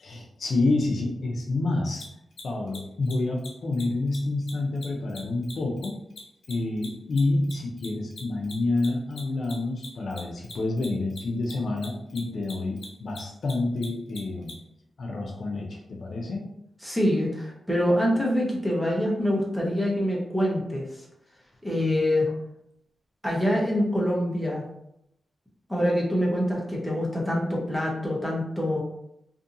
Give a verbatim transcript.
Sí, sí, sí, es más, Pablo, voy a poner en este instante a preparar un poco eh, y si quieres, mañana hablamos para ver si puedes venir el fin de semana y te doy bastante eh, arroz con leche, ¿te parece? Sí, pero antes de que te vayas, me gustaría que me cuentes, eh, allá en Colombia, ahora que tú me cuentas que te gusta tanto plato, tanto